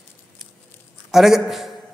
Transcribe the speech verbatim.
Ada